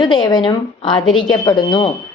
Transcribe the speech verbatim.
ദേവനും ആദരിക്കപ്പെടുന്നു.